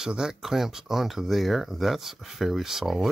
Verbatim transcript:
So that clamps onto there. That's fairly solid.